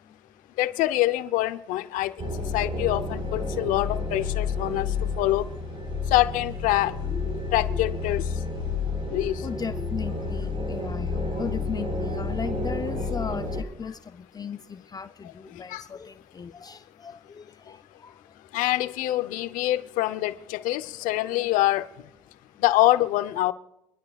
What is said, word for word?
That's a really important point. I think society often puts a lot of pressures on us to follow certain tra- trajectories. Oh, definitely. Yeah, yeah. Oh, definitely. Uh, like there is a checklist of the things you have to do by a certain age. And if you deviate from the checklist, suddenly you are the odd one out.